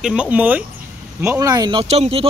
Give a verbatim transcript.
Cái mẫu mới, mẫu này nó trông thế thôi.